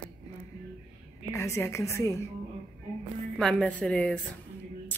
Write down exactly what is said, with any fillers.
As y'all can see, my method is